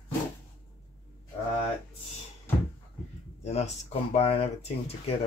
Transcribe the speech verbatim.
Alright, you know, combine everything together.